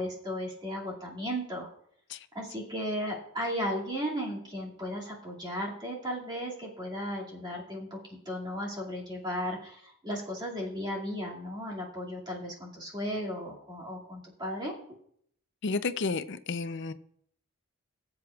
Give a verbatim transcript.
esto, este agotamiento. Así que, ¿hay alguien en quien puedas apoyarte, tal vez, que pueda ayudarte un poquito, no?, a sobrellevar las cosas del día a día, ¿no?, el apoyo tal vez con tu suegro o o con tu padre. Fíjate que, em